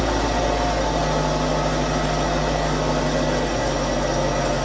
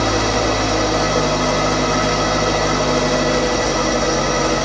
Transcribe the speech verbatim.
(no speech)